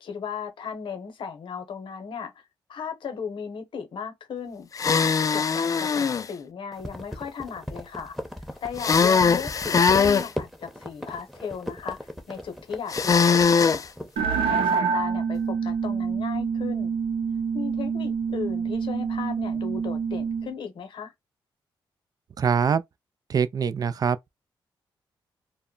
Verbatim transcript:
คิดว่าถ้าเน้นแสงเงาตรงนั้นเนี่ยภาพจะดูมีมิติมากขึ้นส่วนการผสมสีเนี่ยยังไม่ค่อยถนัดเลยค่ะแต่อยากเรียนรู้สีเข้มมาตัดกับสีพาสเทลนะคะในจุดที่อยากได้ให้สายตาเนี่ยไปโฟกัสตรงนั้นง่ายขึ้นมีเทคนิคอื่นที่ช่วยให้ภาพเนี่ยดูโดดเด่นขึ้นอีกไหมคะครับเทคนิคนะครับ